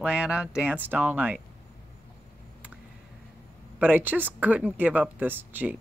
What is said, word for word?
Lana danced all night. But I just couldn't give up this Jeep.